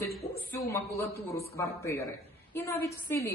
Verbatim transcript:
усю макулатуру з квартири. І навіть в селі